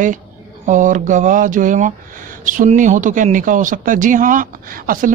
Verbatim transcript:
है और गवाह जो है वहाँ सुन्नी हो तो क्या निकाह हो सकता है? जी हाँ, असल